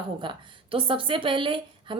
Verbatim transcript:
होगा। तो सबसे पहले हम